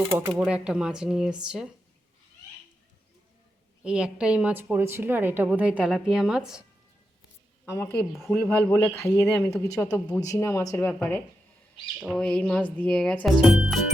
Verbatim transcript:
কত বড় একটা মাছ নিয়ে এসছে। এই একটাই মাছ পড়েছিল, আর এটা বোধহয় তেলাপিয়া মাছ। আমাকে ভুলভাল বলে খাইয়ে দেয়, আমি তো কিছু অত বুঝি না মাছের ব্যাপারে। তো এই মাছ দিয়ে গেছে। আচ্ছা